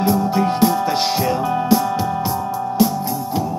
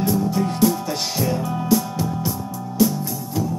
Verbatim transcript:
lubię ich nie tащил.